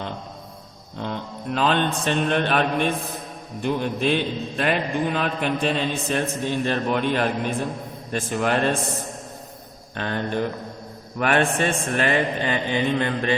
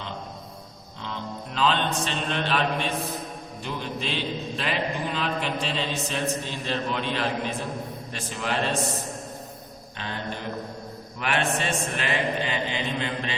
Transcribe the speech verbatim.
uh, non-cellular organisms do they that do not contain any cells in their body organism. This virus and uh, viruses lack any membrane.